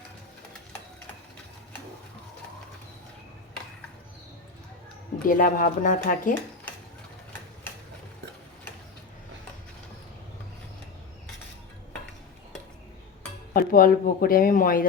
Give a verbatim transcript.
ডেলা ভাব না থাকে। অল্প অল্প করে আমি ময়দা